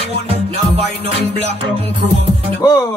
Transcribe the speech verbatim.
Now buy none black chrome. Oh.